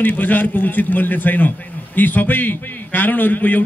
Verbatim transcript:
बाजार को उचित मूल्य छैन। यी सबै कारणहरुको